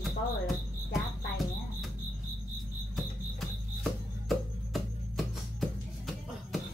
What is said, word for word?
có rồi chát tay á.